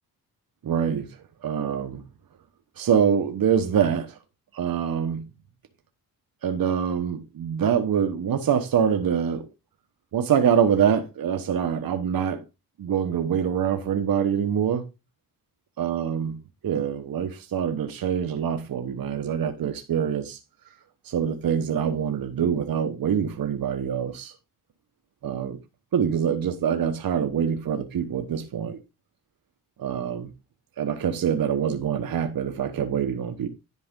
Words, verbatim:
Right. Um, so there's that. Um, and um, that would once I started to once I got over that, and I said, all right, I'm not going to wait around for anybody anymore. Um, yeah, life started to change a lot for me, man, as I got to experience some of the things that I wanted to do without waiting for anybody else. Um, really, because I just I got tired of waiting for other people at this point. Um, and I kept saying that it wasn't going to happen if I kept waiting on people.